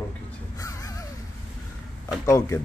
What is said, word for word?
아까웠겠네.